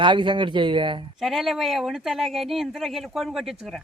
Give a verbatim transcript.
బాగా సంగతి చేయవా? సరేలే భయ్యా, వండుతలా కానీ ఇంతలోకి వెళ్ళి కోడి కొట్టించుకురా.